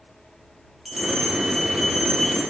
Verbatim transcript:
(no speech)